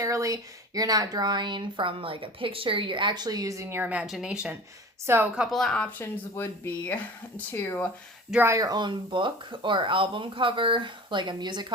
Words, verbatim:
You're not drawing from like a picture. You're actually using your imagination. So a couple of options would be to draw your own book or album cover, like a music cover.